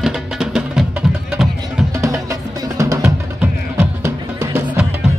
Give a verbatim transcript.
(no speech)